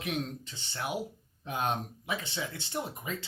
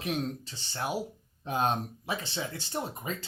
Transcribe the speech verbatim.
looking to sell, um, like I said, it's still a great